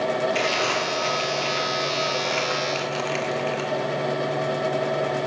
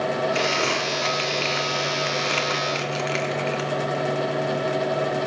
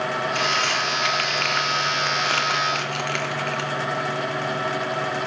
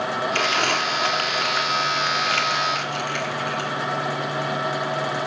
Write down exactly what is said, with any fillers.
(no speech)